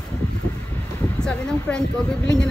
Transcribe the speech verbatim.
Sabi ng friend ko, bibili niya